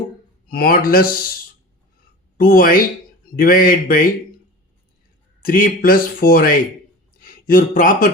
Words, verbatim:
modulus two i divided by three plus four i. இது ஒரு proper